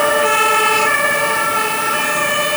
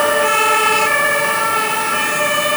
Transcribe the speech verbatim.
(no speech)